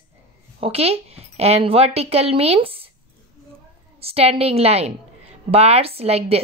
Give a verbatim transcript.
Okay, and vertical means standing line, bars like this.